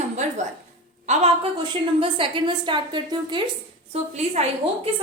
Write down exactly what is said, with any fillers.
Number one. अब आपका question number second में स्टार्ट करती हूँ kids. So please I hope कि